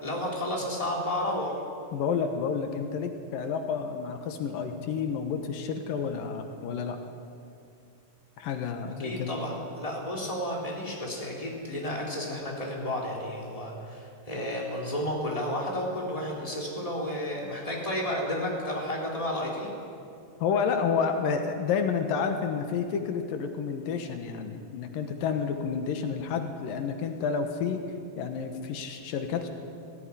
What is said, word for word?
لو هتخلص الساعة أربعة روح. بقول لك بقول لك انت ليك علاقة مع قسم الاي تي موجود في الشركة ولا ولا لا؟ حاجة زي أكيد كده. طبعا، لا بص هو ماليش، بس أكيد لينا أكسس إن إحنا نكلم بعض، يعني هو آه، منظومة كلها واحدة وكل واحد له سيسكو. لو آه، محتاج طيب أقدم لك تبع حاجة تبع الأي تي. هو لا هو دايما انت عارف ان في فكره الريكومنديشن، يعني انك انت تعمل ريكومنديشن لحد، لانك انت لو في يعني في ش- شركات